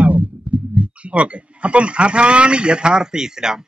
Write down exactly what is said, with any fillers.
Okay, അപ്പം അതാണ് യഥാർത്ഥ ഇസ്ലാം.